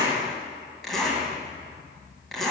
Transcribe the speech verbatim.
(no speech)